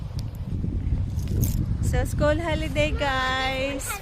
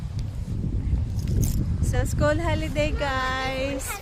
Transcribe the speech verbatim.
So, school holiday guys.